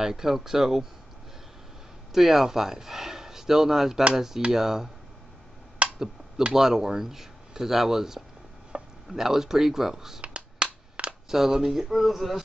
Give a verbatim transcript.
Coke, so three out of five. Still not as bad as the uh, the the blood orange, because that was that was pretty gross. So let me get rid of this.